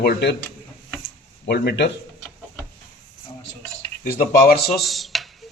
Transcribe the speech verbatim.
voltage voltmeter. This is the power source.